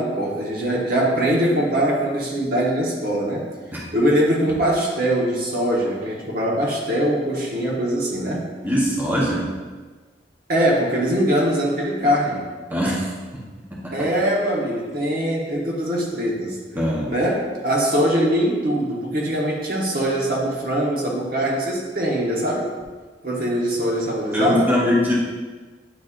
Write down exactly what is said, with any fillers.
A gente já, já aprende a contar na clandestinidade na escola, né? Eu me lembro de um pastel de soja, que a gente comprava pastel, coxinha, coisa assim, né? E soja? É, porque eles enganam usando aquele carne. É, meu amigo, tem, tem todas as tretas, ah. né? A soja nem em tudo, porque antigamente tinha soja, sabor frango, sabor carne, não sei se tem ainda, sabe? Proteína de soja saborizada. Eu também